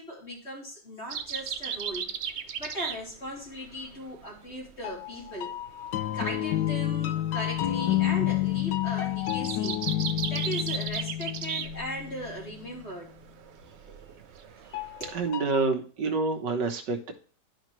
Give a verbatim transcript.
becomes not just a role but a responsibility to uplift uh, people, guide them correctly, and leave a legacy that is respected and uh, remembered. And uh, you know, one aspect